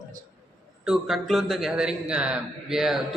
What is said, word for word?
To conclude the gathering, uh, we have